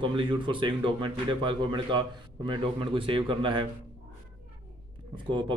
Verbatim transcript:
Commonly used for saving document. PDF file format का format document को save करना है, उसको